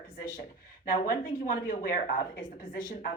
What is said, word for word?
position. Now, one thing you want to be aware of is the position of